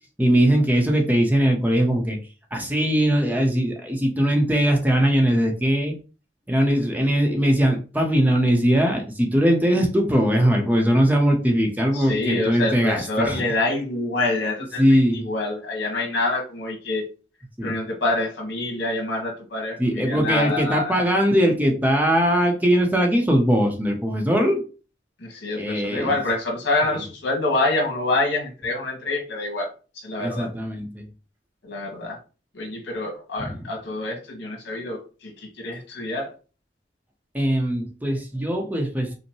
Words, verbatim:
Y me dicen que eso que te dicen en el colegio, como que así, no, así, y si tú no entregas, te van a yo no sé qué. En la uni- en el- me decían, papi, en la universidad, si tú no entregas, es tu problema, el profesor no se va a mortificar porque Sí, tú o no sea, el profesor le entregaste. da igual, le da totalmente Sí, igual. Allá no hay nada como hay que sí. reunión de padres de familia, llamar a tu padre de Sí, es familia, porque el nada, que está nada. pagando y el que está queriendo estar aquí sos vos, el profesor. Sí, el profesor le da igual, el Es, profesor sabe ganar su sí, sueldo, vayas o no vayas, entregas o no entregues, le da igual. Esa es la verdad, exactamente. la verdad. Oye, pero a, a todo esto yo no he sabido qué, qué quieres estudiar. Em, pues yo, pues, pues